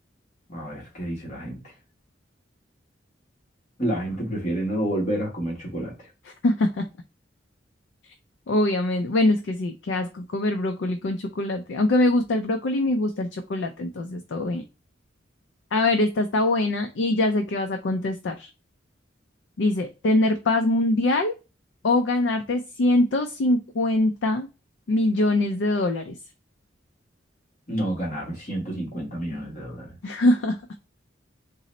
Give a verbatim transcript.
A ver, ¿qué dice la gente? La gente prefiere no volver a comer chocolate. Obviamente, bueno, es que sí, qué asco comer brócoli con chocolate. Aunque me gusta el brócoli, me gusta el chocolate, entonces todo bien. A ver, esta está buena y ya sé qué vas a contestar. Dice, ¿tener paz mundial o ganarte ciento cincuenta millones de dólares? No, ganar ciento cincuenta millones de dólares.